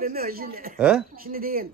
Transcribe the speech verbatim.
没有新的，嗯，新的电影。